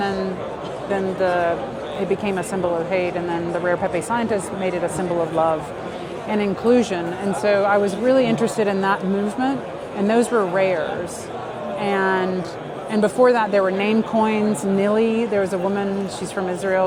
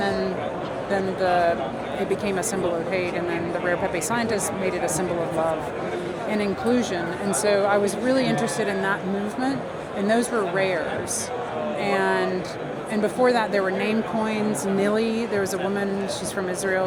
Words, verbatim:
And then the it became a symbol of hate, and then the Rare Pepe scientists made it a symbol of love and inclusion. And so I was really interested in that movement, and those were rares. And and before that, there were name coins. Nili, there was a woman, she's from Israel,